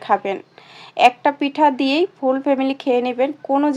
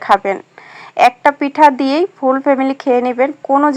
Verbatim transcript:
খাবেন। একটা পিঠা দিয়েই ফুল ফ্যামিলি খেয়ে নেবেন। কোনো